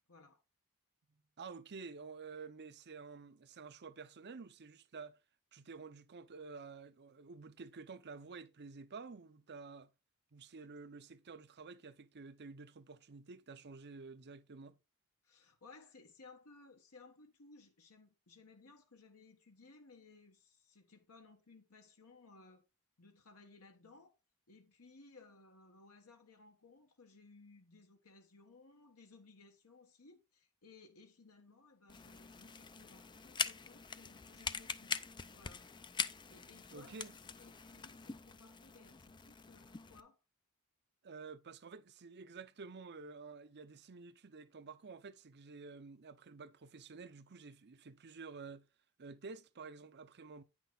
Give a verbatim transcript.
Voilà. Ah ok, en- euh, mais c'est un, c'est un choix personnel ou c'est juste là, tu t'es rendu compte euh, au bout de quelques temps que la voie ne te plaisait pas ou t'as, ou c'est le, le secteur du travail qui a fait que tu as eu d'autres opportunités que tu as changé euh, directement? Ouais, c'est c'est un peu, c'est un peu tout. J- J'aime, j'aimais bien ce que j'avais étudié, mais c'était pas non plus une passion euh, de travailler là-dedans. Et puis, euh, au hasard des rencontres, j'ai eu des occasions, des obligations aussi. Et, et finalement, eh ben, je, je me suis présentée, je me rends compte que, que j'aime beaucoup. Voilà. Et, et toi, Ok. ton, ton, ton parcours est atypique, euh, pourquoi? Euh, parce qu'en fait, c'est exactement, euh, un- il y a des similitudes avec ton parcours. En fait, c'est que j'ai, euh, après le bac professionnel, du coup, j'ai fait fait plusieurs euh, euh, tests. Par exemple, après mon